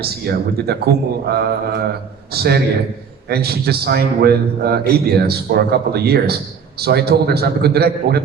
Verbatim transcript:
We did a Kumu uh, serye, and she just signed with uh, A B S for a couple of years. So I told her, sabi ko, direct,